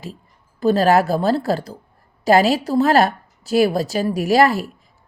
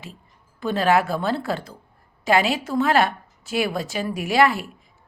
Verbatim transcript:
पुनरागमन करतो. त्याने तुम्हाला जे वचन दिले आहे